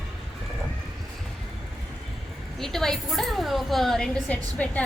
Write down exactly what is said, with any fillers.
ఇటువైపు కూడా ఒక రెండు సెట్స్ పెట్టా